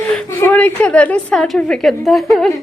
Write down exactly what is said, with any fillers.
পরীক্ষা দেয় সার্টিফিকেট দেয়।